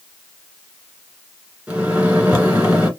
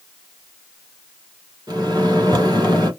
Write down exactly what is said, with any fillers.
(no speech)